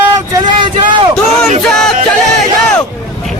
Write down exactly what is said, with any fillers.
चले जाओ, दून साहब चले जाओ।